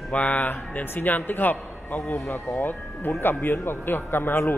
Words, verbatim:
và đèn xi nhan tích hợp bao gồm là có bốn cảm biến và tích hợp camera lùi.